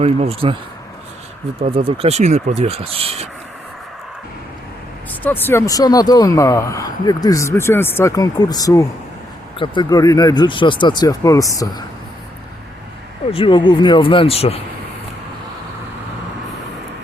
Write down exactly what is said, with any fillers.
No i można, wypada do Kasiny podjechać. Stacja Mszana Dolna, niegdyś zwycięzca konkursu w kategorii najbrzydsza stacja w Polsce. Chodziło głównie o wnętrze.